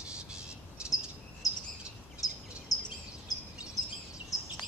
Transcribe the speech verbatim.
(no speech)